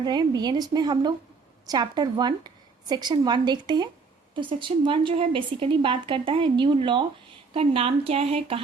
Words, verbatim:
रहे हैं B N S में हम लोग चैप्टर वन सेक्शन वन देखते हैं। तो सेक्शन वन जो है बेसिकली बात करता है न्यू लॉ का नाम क्या है, कहाँ